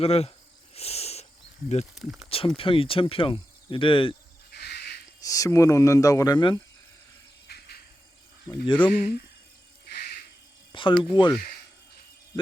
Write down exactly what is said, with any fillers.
이거를 몇 천 평, 이천 평 이래 심어 놓는다고 그러면 여름 팔, 구월